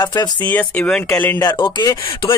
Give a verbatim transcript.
F F C S event calendar. Okay, तो